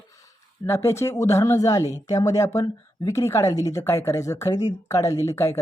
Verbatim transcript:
नफ्याचे उदाहरणं जे आले त्यामध्ये आपण विक्री काढायला दिली तर काय करायचं, खरेदी काढायला दिली काय करायचं.